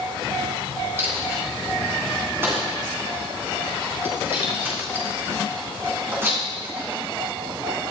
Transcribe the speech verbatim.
(no speech)